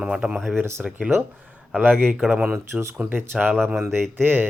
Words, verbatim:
అన్నమాట మహావీర సర్కిల్. అలాగే ఇక్కడ మనం చూసుకుంటే చాలామంది అయితే